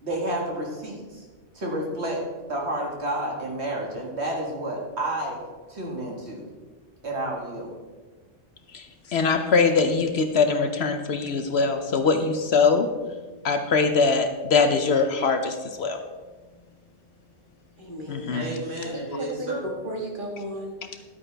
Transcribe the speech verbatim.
They have the receipts to reflect the heart of God in marriage, and that is what I tune into in our yield. And I pray that you get that in return for you as well. So what you sow, I pray that that is your harvest as well. Amen. Mm-hmm. Amen. Yes, sir. Before you go on,